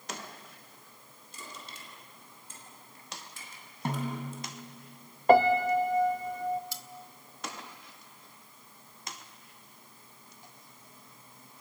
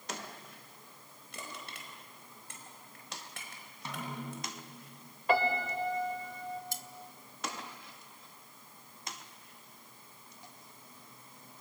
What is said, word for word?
(no speech)